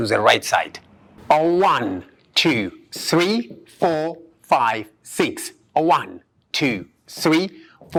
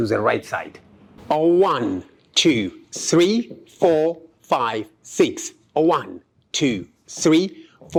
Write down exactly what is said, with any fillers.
to the right side. On one, two, three, four, five, six. On one, two, three,